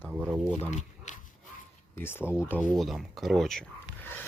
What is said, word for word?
товароводам и славутоводам. Короче,